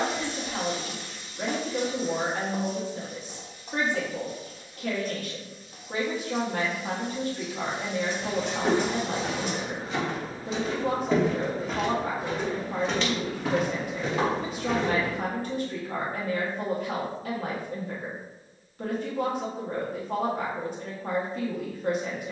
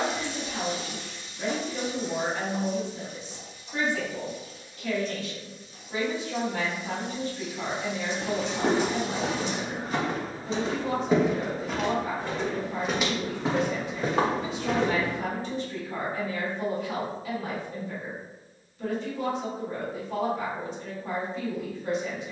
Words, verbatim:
principality, ready to go to war at a moment's notice. For example, Carrie Nation. Brave and strong men climb into a streetcar and they are full of coffee and light and sugar. But a few blocks up the road, fall off rapidly and require them to leave for a sanitary. Brave and strong men climb into a streetcar and they are full of health and life and vigor. But a few blocks up the road, they fall off backwards and require feebly for a sanitary.